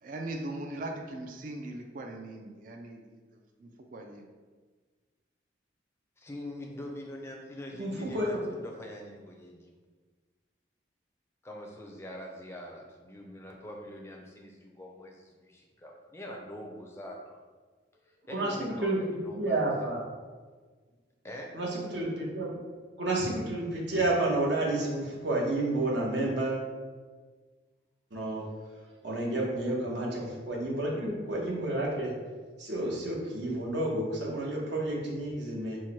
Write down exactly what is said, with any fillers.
Yaani dhumuni lake kimsingi ilikuwa ni nini? Yaani mfuko wa jibu si ndo milioni hamsini walishikilia, sasa utafanya nini kwenye jibu kama sio ziara ziara? Sijui mnapewa milioni hamsini sijui kwa mwezi sijui shika. Ni hela ndogo sana. Kuna siku tulipitia hapa. Eh? Kuna siku tulipitia kuna siku tulipitia hapa na udadisi mfuko wa jimbo na member no wanaingia kwenye hiyo kamati ya mfuko wa jimbo, lakini mfuko wa jimbo yake sio sio kiivo ndogo, kwa sababu unajua project nyingi zime